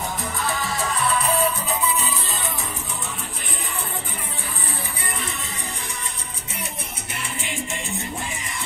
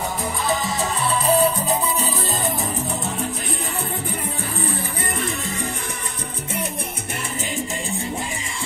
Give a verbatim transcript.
(no speech)